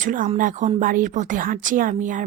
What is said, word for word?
ছিল। আমরা এখন বাড়ির পথে হাঁটছি, আমি আর